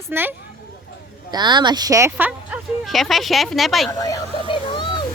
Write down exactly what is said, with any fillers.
Né? Tama, chefa. Chefe é chefe, né, pai?